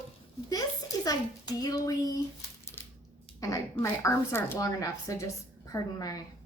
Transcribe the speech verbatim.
this is ideally, and I, my arms aren't long enough, so just pardon my